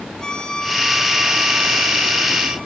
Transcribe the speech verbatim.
(no speech)